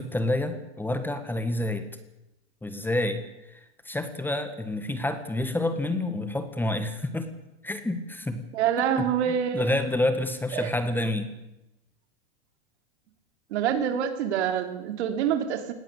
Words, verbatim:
التلاجة وارجع الاقيه زايد. وازاي؟ اكتشفت بقى ان في حد بيشرب منه ويحط ميه. يا لهوي. لغايه دلوقتي لسه مفيش الحد ده مين. لغاية دلوقتي ده انتوا ليه ما بتقسموش